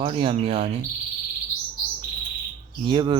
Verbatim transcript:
Var ya yani. Niye böyle?